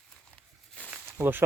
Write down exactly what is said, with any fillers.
лоша